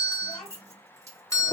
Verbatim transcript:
Yes.